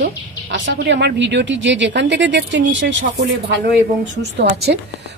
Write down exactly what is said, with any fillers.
আশা করি আমার ভিডিওটি যে যেখান থেকে দেখছেন নিশ্চয়ই সকলে ভালো এবং সুস্থ আছে।